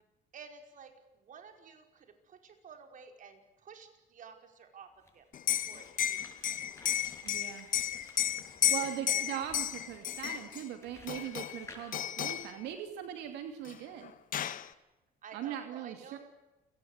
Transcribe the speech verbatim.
And it's like, one of you could have put your phone away and pushed the officer off of him. Yeah. Well, the, the officer could have shot him too, but maybe they could have called the police on him. Maybe somebody eventually did. I I'm not really I sure.